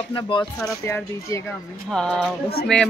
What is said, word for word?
अपना बहुत सारा प्यार दीजिएगा हमें। हाँ, उसमें